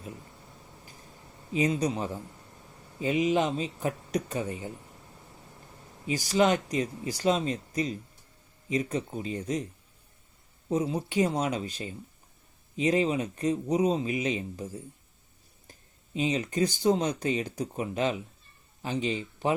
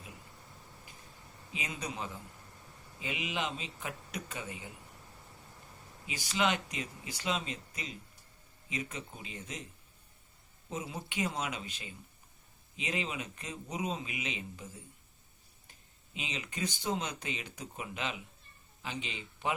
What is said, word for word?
இந்து மதம் எல்லாமே கட்டுக்கதைகள். இஸ்லாத்திய இஸ்லாமியத்தில் இருக்கக்கூடியது ஒரு முக்கியமான விஷயம், இறைவனுக்கு உருவம் இல்லை என்பது. நீங்கள் கிறிஸ்துவ மதத்தை எடுத்துக்கொண்டால் அங்கே பல